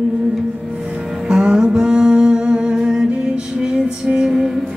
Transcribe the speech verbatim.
আবার এসেছে